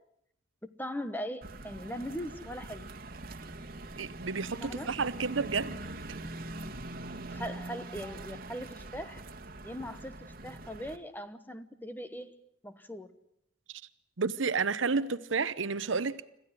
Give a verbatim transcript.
الطعم بقى ايه يعني؟ لا مزز ولا حلو. بي- بيحطوا فاهمه. تفاح على الكبده بجد؟ خل... خل... يعني يا خلي تفاح، يا اما عصير تفاح طبيعي، او مثلا ممكن تجيبي ايه مبشور. بصي انا خل التفاح يعني مش هقولك